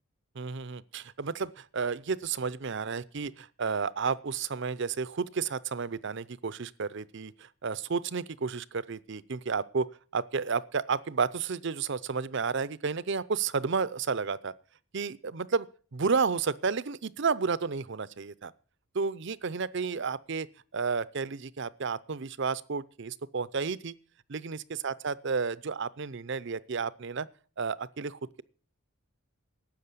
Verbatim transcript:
हुँ, हुँ, हुँ। मतलब अ, ये तो समझ में आ रहा है कि अ, आप उस समय जैसे खुद के साथ समय बिताने की कोशिश कर रही थी, अ, सोचने की कोशिश कर रही थी क्योंकि आपको आपके आपका आपकी बातों से जो जो स समझ में आ रहा है कि कहीं न कहीं आपको सदमा-सा लगा था कि मतलब बुरा हो सकता है लेकिन इतना बुरा तो नहीं होना चाहिए था। तो ये कहीं न कहीं आपके अ, कह लीजिए कि आपके आत्मविश्वास को ठेस तो पहुँचा ही थी, लेकिन इसके साथ-साथ अ, जो आपने निर्णय लिया कि आपने ना अ, अकेले खुद के